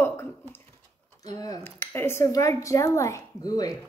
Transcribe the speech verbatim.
Look. Uh, it's a red jelly. Gooey.